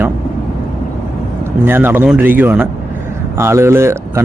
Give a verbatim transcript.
ഞാൻ നടന്നുകൊണ്ടിരിക്കുകയാണ്. ആളുകൾ